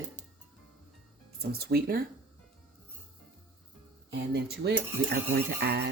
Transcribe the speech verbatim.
some sweetener. And then to it, we are going to add